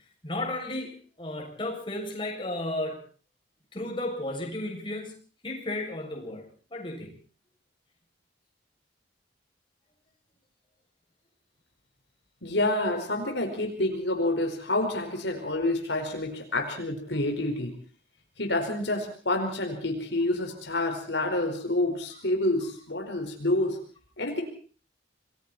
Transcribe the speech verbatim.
Not only uh, Tuck films like uh, through the positive influence he felt on the world. What do you think? Yeah, something I keep thinking about is how Jackie Chan always tries to mix action with creativity. He doesn't just punch and kick, he uses chairs, ladders, ropes, tables, bottles, doors, anything